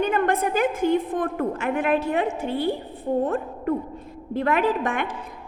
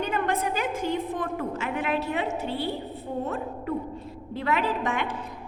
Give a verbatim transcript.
many numbers are there? three, four, two. I will write here three, four, two divided by